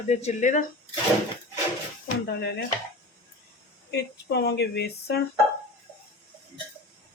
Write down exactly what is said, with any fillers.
ਦੇ ਚਿੱਲੇ ਦਾ ਭਾਂਡਾ ਲੈ ਲਿਆ। ਇਹ 'ਚ ਪਾਵਾਂਗੇ ਵੇਸਣ,